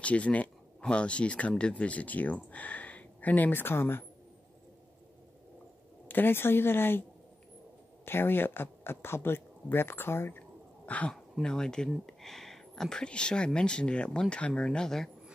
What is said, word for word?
Isn't it? Well, she's come to visit you. Her name is Karma. Did I tell you that I carry a, a, a public rep card? Oh, no, I didn't. I'm pretty sure I mentioned it at one time or another.